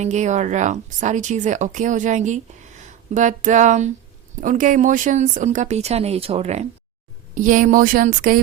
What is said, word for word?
और uh, सारी चीजें ओके हो जाएंगी। बट uh, उनके इमोशंस उनका पीछा नहीं छोड़ रहे हैं। ये इमोशंस कहीं